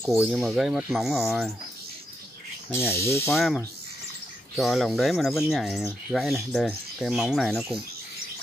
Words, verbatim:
Cùi nhưng mà gây mất móng rồi. Nó nhảy dữ quá mà. Cho lồng đấy mà nó vẫn nhảy gãy này. Đây, cái móng này nó cũng